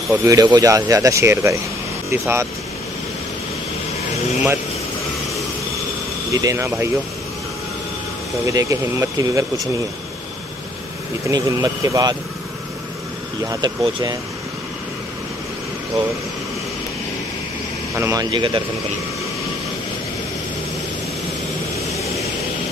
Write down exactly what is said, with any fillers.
और वीडियो को ज़्यादा से ज़्यादा शेयर करें। इसके साथ हिम्मत भी देना भाइयों, क्योंकि देखिए हिम्मत के बगैर कुछ नहीं है। इतनी हिम्मत के बाद यहाँ तक पहुँचे हैं और हनुमान जी के दर्शन कर लिए।